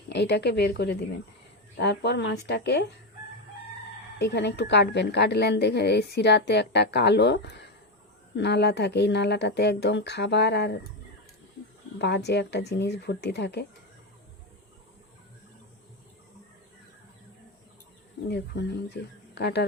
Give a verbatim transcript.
এইটাকে বের করে দিবেন। তারপর মাছটাকে এখানে একটু কাটবেন, কাটলেন দেখে এই শিরাতে একটা কালো নালা থাকে, এই নালাটাতে একদম খাবার আর বাজে একটা জিনিস ভর্তি থাকে। দেখুন এই যে কাটার